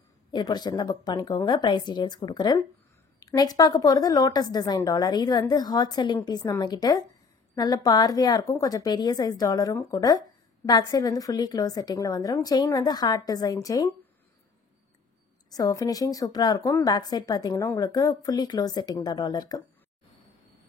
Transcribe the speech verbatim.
இது பிடிச்சிருந்தா புக் பண்ணிக்கோங்க. ப்ரைஸ் டீடைல்ஸ் கொடுக்குறேன். நெக்ஸ்ட் பார்க்க போகிறது லோட்டஸ் டிசைன் டாலர். இது வந்து ஹாட் செல்லிங் பீஸ். நம்மக்கிட்ட நல்ல பார்வையாக இருக்கும். கொஞ்சம் பெரிய சைஸ் டாலரும் கூட. பேக் சைடு வந்து ஃபுல்லி க்ளோஸ் செட்டிங்கில் வந்துடும். செயின் வந்து heart design chain. So finishing சூப்பராக இருக்கும். பேக் சைட் பார்த்தீங்கன்னா உங்களுக்கு ஃபுல்லி க்ளோஸ் செட்டிங் தான் டாலருக்கு.